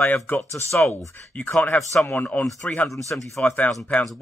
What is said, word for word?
they have got to solve. You can't have someone on three hundred and seventy-five thousand pounds a